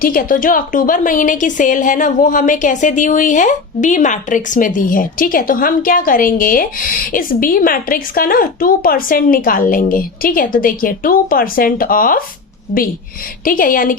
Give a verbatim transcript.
ठीक है। तो जो अक्टूबर महीने की सेल है ना वो हमें कैसे दी हुई है, बी मैट्रिक्स में दी है, ठीक है। तो हम क्या करेंगे, इस बी मैट्रिक्स का ना टू परसेंट निकाल लेंगे, ठीक है। तो देखिए टू परसेंट ऑफ बी, ठीक है, यानी